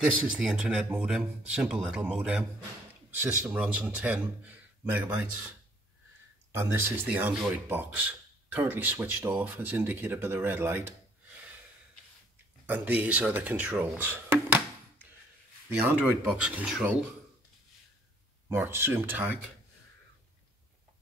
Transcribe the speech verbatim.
This is the internet modem, simple little modem. System runs on ten megabytes. And this is the Android box, currently switched off as indicated by the red light. And these are the controls. The Android box control, marked zoom tag,